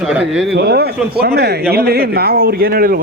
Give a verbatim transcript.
ಇಲ್ಲಿ ನಾವು ಅವ್ರಿಗೆ ಏನ್ ಹೇಳಿಲ್ಲ